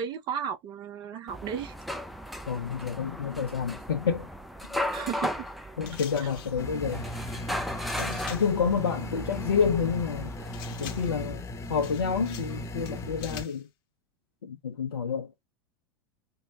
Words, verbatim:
Cái khóa học học đi. Còn giờ không có thời gian. Không thời gian học cái đấy bây giờ. Nói chung có một bạn phụ trách riêng thế nhưng mà đến khi là họp với nhau thì khi bạn đưa ra thì cũng phải cùng thảo luận.